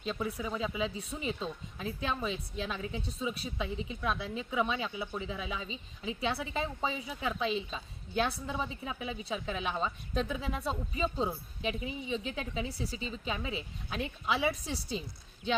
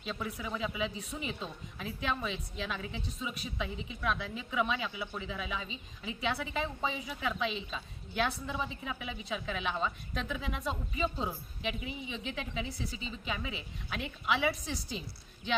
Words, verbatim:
या परिसरामध्ये आपल्याला दिसून येतो आणि त्यामुळेच या नागरिकांची सुरक्षितता ही देखील प्राधान्यक्रमाने आपल्याला पुढे धरायला हवी आणि त्यासाठी काय उपाययोजना करता येईल का या संदर्भात देखील आपल्याला विचार करायला हवा। तंत्रज्ञानाचा उपयोग करून या ठिकाणी योग्य त्या ठिकाणी सीसीटीव्ही कॅमेरे आणि एक अलर्ट सिस्टीम